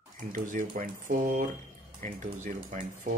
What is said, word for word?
into zero point four into zero point four